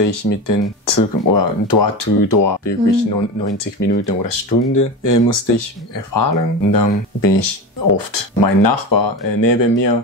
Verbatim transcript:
ich mit dem Zug oder Door to Door wirklich mhm. neunzig Minuten oder Stunde äh, musste ich fahren. Und dann bin ich oft, mein Nachbar äh, neben mir